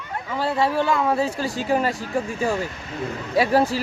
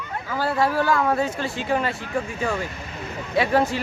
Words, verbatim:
আমাদের দাবি হলো আমাদের স্কুলে শিক্ষক না শিক্ষক দিতে হবে। একজন